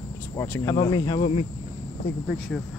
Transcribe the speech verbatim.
Just watching. How about the... me? How about me? Take a picture of